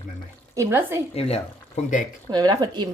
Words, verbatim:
ทำไมไม่อิ่มแล้วสิอิ่มแล้วพงเด็กเหมือนเวลาเพิ่นอิ่ม